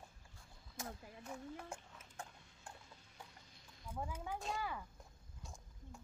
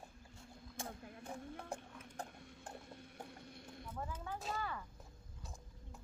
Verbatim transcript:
Mở chạy ra cùng nhá. Cảm ơn anh bác nha.